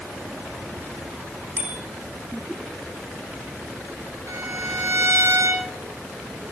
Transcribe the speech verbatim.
(no speech)